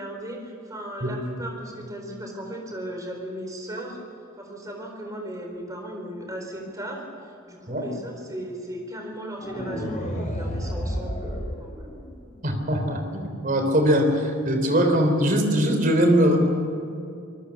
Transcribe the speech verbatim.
regardé, enfin, la plupart de ce que tu as dit parce qu'en fait, heu, j'avais mes sœurs, enfin, faut savoir que moi mes mes parents ils m'ont eu assez tard. Du coup, mes Ouais. sœurs, c'est c'est carrément leur génération, du coup, on regardait ça ensemble, heu, enfin voilà. Ouais, trop bien. Et tu vois, quand juste, juste, je viens de me